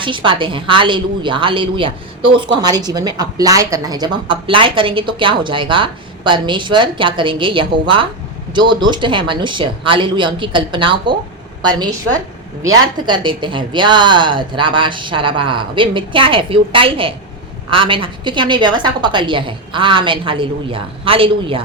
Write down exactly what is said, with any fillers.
बख्शिश पाते हैं। Hallelujah hallelujah. तो उसको हमारे जीवन में अप्लाई करना है। जब हम अप्लाई करेंगे तो क्या हो जाएगा, परमेश्वर क्या करेंगे, यहोवा जो दुष्ट है मनुष्य, हालेलुया, उनकी कल्पनाओं को परमेश्वर व्यर्थ कर देते हैं। व्यर्थ राबा शराबा, वे मिथ्या है, फ्यूटाइल है। आमेन, क्योंकि हमने व्यवस्था को पकड़ लिया है। Amen hallelujah hallelujah.